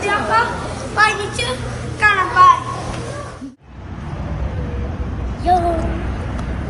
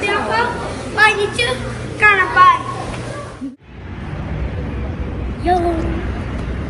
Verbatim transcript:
പനിച്ചു കാണാൻ